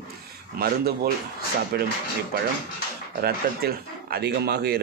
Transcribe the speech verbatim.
மருந்து போல் சாப்பிடும் இப்பழம் இரத்தத்தில் அதிகமாக